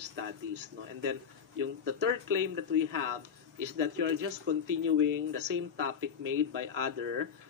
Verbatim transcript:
studies, no? And then yung the third claim that we have is that you're just continuing the same topic made by other